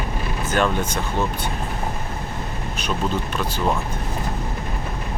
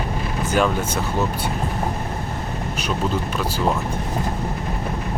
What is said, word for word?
з'являться хлопці, що будуть працювати.